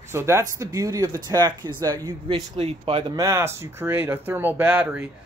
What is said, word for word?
So that's the beauty of the tech, is that you basically, by the mass, you create a thermal battery